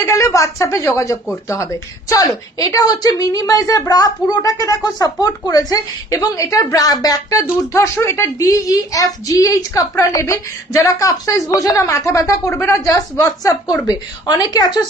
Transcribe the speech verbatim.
গেলে হোয়াটসঅ্যাপে যোগাযোগ করতে হবে। চলো, এটা হচ্ছে মিনিমাইজার ব্রা, পুরোটাকে দেখো সাপোর্ট করেছে এবং এটার ব্যাগটা দুর্ধর্ষ। এটা D E F G H কাপড়া নেবে, যারা কাপ সাইজ বোঝো না, মাথা ব্যথা করবে না, জাস্ট হোয়াটসঅ্যাপ করবে। অনেকে আছো